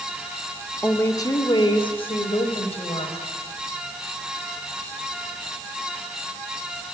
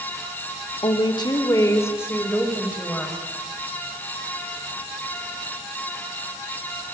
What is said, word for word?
Only two ways to look into one.